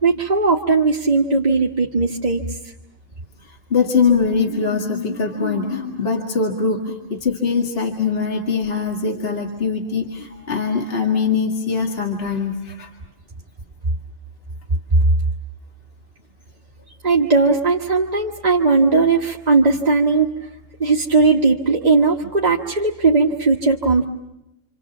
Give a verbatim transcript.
But how often we seem to be repeat mistakes? That's a very philosophical point, but so true. It feels like humanity has a collectivity and amnesia sometimes. It does, and sometimes I wonder if understanding history deeply enough could actually prevent future conflicts.